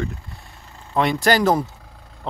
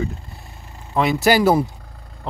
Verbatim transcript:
I intend on